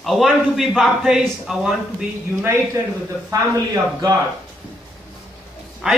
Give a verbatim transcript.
I want to be baptized. I want to be united with the family of God.